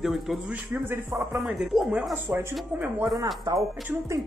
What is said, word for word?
deu em todos os filmes, ele fala pra mãe dele, pô mãe, olha só, a gente não comemora o Natal, a gente não tem